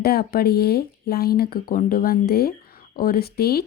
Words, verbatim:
அப்படியே லைனுக்கு கொண்டு வந்து ஒரு ஸ்டிச்